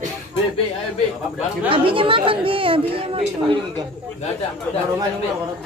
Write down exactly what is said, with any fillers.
Abinya makan dia, abinya makan. Enggak ada.